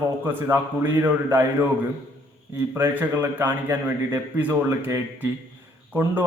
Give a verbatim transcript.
focus ചെയ്ത് ആ കുളിയുടെ ഒരു ഡയലോഗ് ഈ പ്രേക്ഷകരിൽ കാണിക്കാൻ വേണ്ടിയിട്ട് എപ്പിസോഡിൽ കയറ്റി കൊണ്ടു